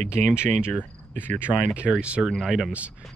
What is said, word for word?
a game changer if you're trying to carry certain items.